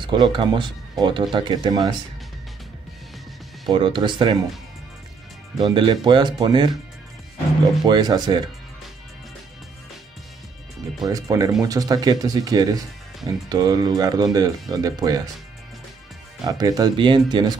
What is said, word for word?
Colocamos otro taquete más por otro extremo. Donde le puedas poner, lo puedes hacer. Le puedes poner muchos taquetes si quieres, en todo lugar donde, donde puedas. Aprietas bien, tienes